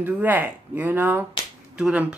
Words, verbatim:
do that, you know, do them